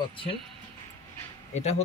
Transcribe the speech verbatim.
পাচ্ছেন এটা